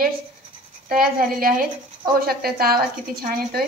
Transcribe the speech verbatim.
तयार झालेले आहेत। पाहू शकता याचा आवाज किती छान येतोय।